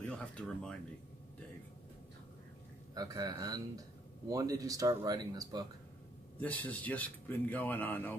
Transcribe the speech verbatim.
You'll have to remind me, Dave. Okay, and when did you start writing this book? This has just been going on